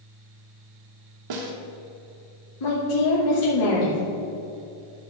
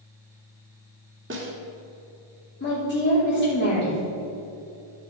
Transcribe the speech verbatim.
My dear Mister Meredith,